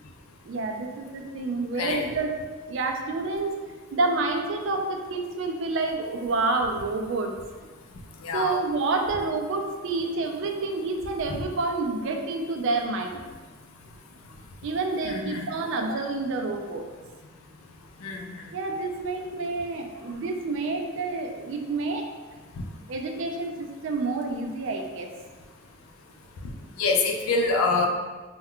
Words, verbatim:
Yeah, this is the thing where Correct. the, yeah, students, the mindset of the kids will be like, wow, robots. So Yeah. what the robots teach, everything, each and every point get into their mind. Even they keeps on observing the robots. Yeah, this made may this made the, it make education system more easy, I guess. Yes, it will. Uh,